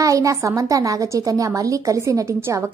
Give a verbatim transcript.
అయినా సమంత నాగచైతన్య మళ్లీ కలిసి నటించే అవకాశం